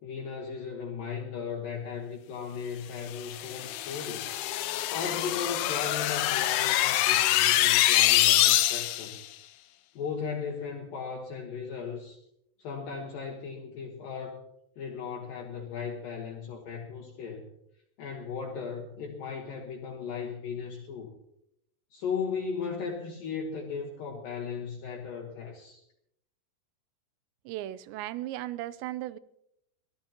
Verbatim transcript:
Venus is a reminder that every planet has its own story. Earth became a planet of life, and Venus became a planet of destruction. Both had different paths and results. Sometimes I think if Earth did not have the right balance of atmosphere and water, it might have become like Venus too. So we must appreciate the gift of balance that Earth has. Yes, when we understand the